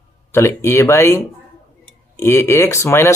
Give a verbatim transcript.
তাহলে এ by A x minus